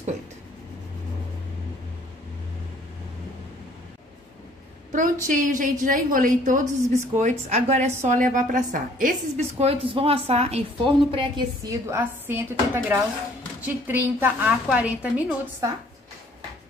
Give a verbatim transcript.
biscoito. Prontinho, gente, já enrolei todos os biscoitos, agora é só levar para assar. Esses biscoitos vão assar em forno pré-aquecido a cento e oitenta graus de trinta a quarenta minutos, tá?